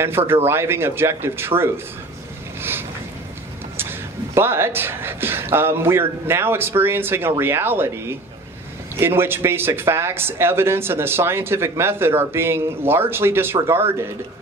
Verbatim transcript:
and for deriving objective truth. But um, we are now experiencing a reality in which basic facts, evidence, and the scientific method are being largely disregarded